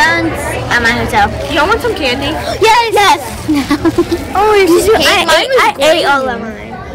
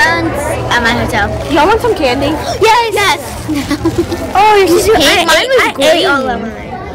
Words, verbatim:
At my hotel. Y'all want some candy? Yes! Yes! Oh, this is mine was great all of mine.